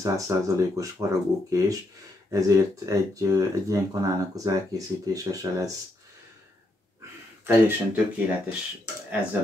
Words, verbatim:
száz százalékos faragókés, ezért egy, egy ilyen kanálnak az elkészítése se lesz teljesen tökéletes ezzel